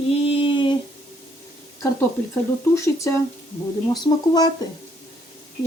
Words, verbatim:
І картопелька дотушиться, будемо смакувати.